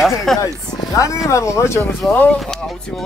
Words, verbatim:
Guys, რა ნიმა მოგაჩვენოს რა? აუცილებლად